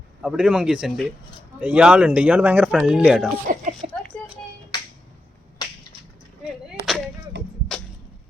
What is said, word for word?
അവിടെ ഒരു മങ്കീസ് ഉണ്ട്. ഇയാളുണ്ട്, ഇയാൾ ഭയങ്കര ഫ്രണ്ട്ലി ആട്ടോ.